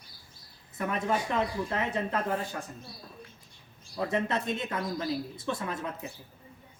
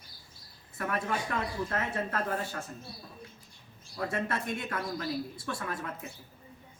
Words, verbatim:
समाजवाद का अर्थ होता है जनता द्वारा शासन, और जनता के लिए कानून बनेंगे, इसको समाजवाद कहते हैं।